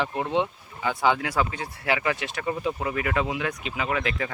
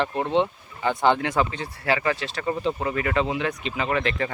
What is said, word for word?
করবো আর সারাদিনে সব কিছু শেয়ার করার চেষ্টা করবো। তো পুরো ভিডিওটা বন্ধুরা স্কিপ না করে দেখতে থাকো।